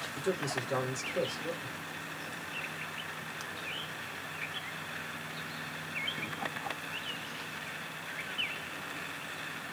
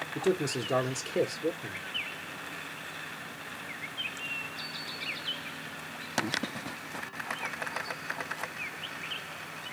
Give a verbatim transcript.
He took Missus Darwin's kiss with him.